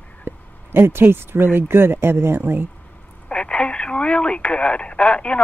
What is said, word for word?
And it tastes really good, evidently. It tastes really good. Uh, you know.